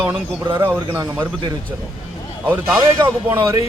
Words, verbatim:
கூப்பிடுறாரு, அவருக்கு நாங்கள் மறுப்பு தெரிவிச்சிடறோம். அவர் தவேகாவுக்கு போனவரை